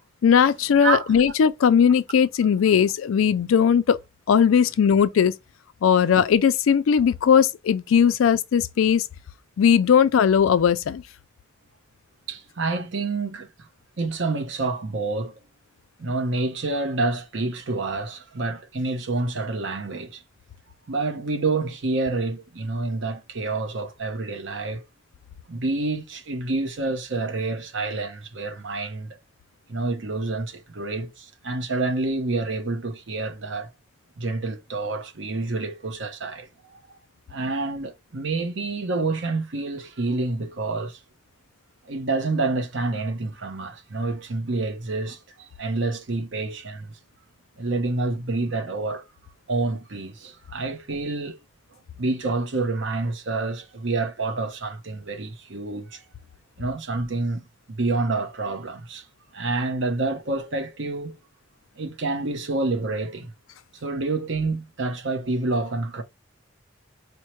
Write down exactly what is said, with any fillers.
Natural nature communicates in ways we don't always notice, or uh, it is simply because it gives us the space we don't allow ourselves. I think it's a mix of both. No, nature does speaks to us, but in its own subtle language. But we don't hear it, you know, in that chaos of everyday life. Beach, it gives us a rare silence where mind, you know, it loosens, it grips, and suddenly we are able to hear the gentle thoughts we usually push aside. And maybe the ocean feels healing because it doesn't understand anything from us. You know, it simply exists, endlessly patient, letting us breathe at our own peace. I feel beach also reminds us we are part of something very huge, you know, something beyond our problems. And that perspective, it can be so liberating. So, do you think that's why people often cry?